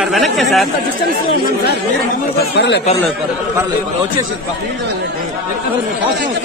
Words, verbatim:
వెనక్కే sir పర్లేదు పర్లేదు పర్లేదు పర్లేదు వచ్చేసి